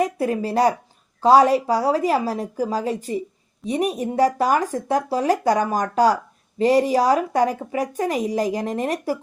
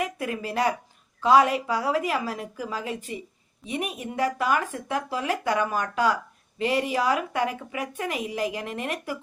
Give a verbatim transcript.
திரும்பினர். காலை பகவதி அம்மனுக்கு மகிழ்ச்சி. இனி இந்த தான சித்தர் தொல்லை தரமாட்டார். வேறு யாரும் தனக்கு பிரச்சனை இல்லை என நினைத்து